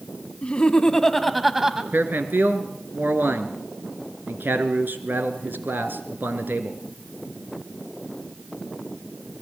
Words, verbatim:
Pere Pamphile, more wine. And Caderousse rattled his glass upon the table.